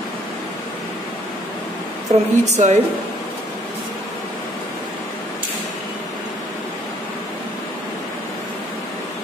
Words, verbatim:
from each side.